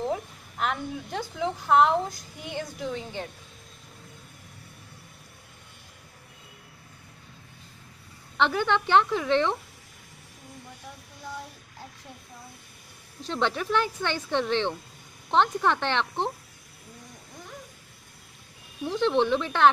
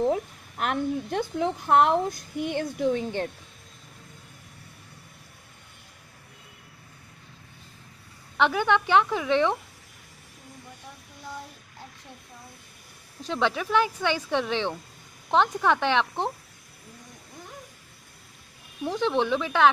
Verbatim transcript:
and just look how he is doing it. अग्रत आप क्या कर रहे हो? Butterfly exercise. अच्छा बटरफ्लाई एक्सरसाइज कर रहे हो, कौन सिखाता है आपको? मुंह से बोल लो बेटा।